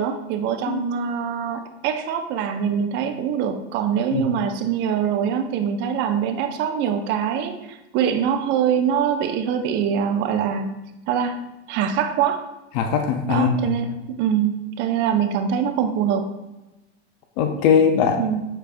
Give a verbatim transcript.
Đó, thì vô trong uh, app shop làm thì mình thấy cũng được. Còn nếu như mà senior rồi á, thì mình thấy làm bên app shop nhiều cái quy định nó hơi nó bị hơi bị uh, gọi là sao ta hà khắc quá. Hà khắc hả? À. Đó, cho nên ừ, cho nên là mình cảm thấy nó không phù hợp. Ok bạn. Ừ.